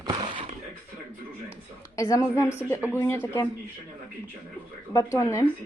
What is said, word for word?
Zamówiłam sobie ogólnie takie batony